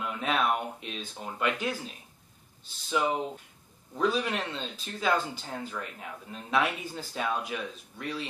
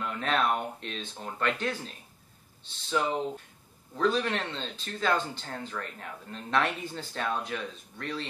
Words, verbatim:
now is owned by Disney. So we're living in the two thousand tens right now. The nineties nostalgia is really